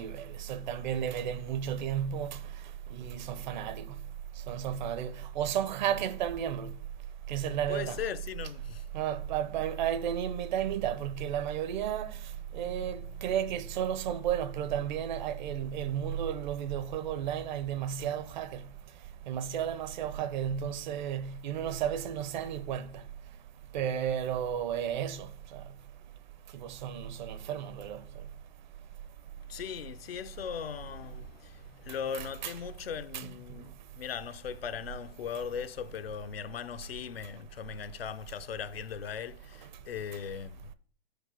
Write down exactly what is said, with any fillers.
nivel. Eso también le meten mucho tiempo y son fanáticos. Son, son fanáticos. O son hackers también, bro. Que esa es la verdad. Puede ser, sí, no. Ah, hay tener mitad y mitad, porque la mayoría eh, cree que solo son buenos, pero también el, el mundo de los videojuegos online hay demasiados hackers. Demasiado, demasiado hackers. Entonces, y uno no sabe, a veces no se da ni cuenta. Pero es eso. O sea, tipo son, son enfermos, ¿verdad? O sea, sí, sí, eso lo noté mucho en... Mira, no soy para nada un jugador de eso, pero mi hermano sí, me, yo me enganchaba muchas horas viéndolo a él. Eh,